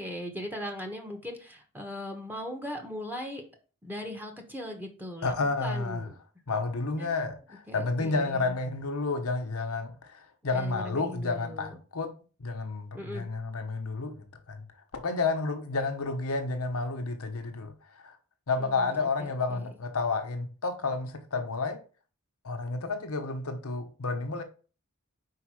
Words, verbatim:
Oke, jadi tantangannya mungkin, eee, mau nggak mulai dari hal kecil gitu, Heeh, lakukan mau dulu nggak? oke Yang penting oke. jangan ngeremehin dulu, jangan jangan jangan Jangan malu, ngeremehin jangan dulu. takut, jangan re Mhm. jangan ngeremehin dulu gitu kan. Pokoknya jangan ngeru jangan kerugian, jangan malu, itu aja dulu. Nggak bakal ada Mmm, orang oke yang bakal nge oke. ngetawain, toh kalau misalnya kita mulai, orang itu kan juga belum tentu berani mulai.